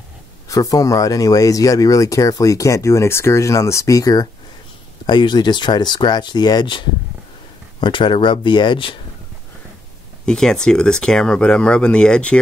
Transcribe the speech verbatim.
For foam rod anyways, you gotta be really careful. You can't do an excursion on the speaker. I usually just try to scratch the edge or try to rub the edge. You can't see it with this camera, but I'm rubbing the edge here.